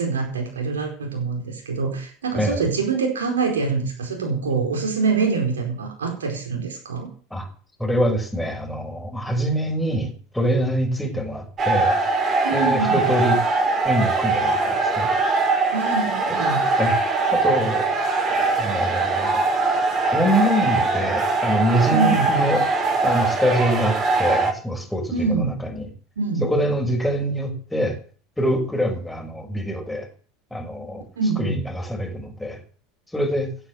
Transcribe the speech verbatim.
があったりとか色々あると思うんですけど、なんかええ。それぞれ自分で考えてやるんですか？それともこう、お勧めメニューみたいのがあったりするんですか？あ、それはですね、あの、初めにトレーナーについてもらって、で、一通りメニュー組んでもらったんですね。うん、あえ、あと、あの、オンラインで、あの、無人の、あの、スタジオがあって、そのスポーツジムのうん。中に。うん。そこであの、時間によって、プログラムがあの、ビデオで、あの、うん。スクリーンに流されるので、それで